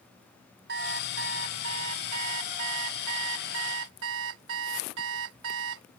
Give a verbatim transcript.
(no speech)